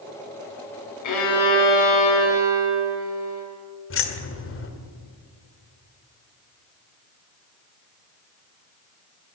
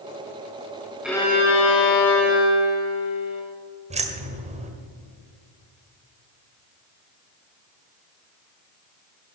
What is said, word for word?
(no speech)